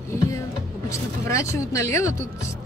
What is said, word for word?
И обычно поворачивают налево, тут